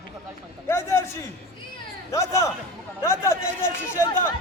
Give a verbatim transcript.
Edersi! Data! Data edersi sen de!